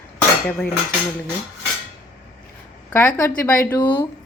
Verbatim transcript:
त्या बहिणीची मुलगी. काय करते बाई तू?